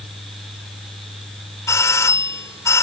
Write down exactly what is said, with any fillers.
(no speech)